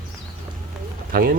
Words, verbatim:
당연히